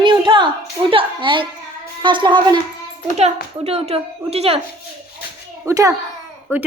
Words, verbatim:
তুমি উঠো উঠো, হাসলে হবে না, উঠো উঠো উঠো উঠে যাও, উঠো উঠো।